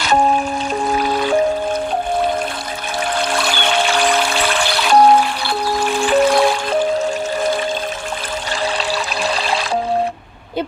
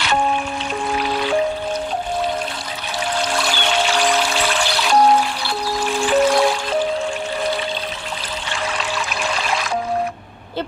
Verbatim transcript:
(no speech)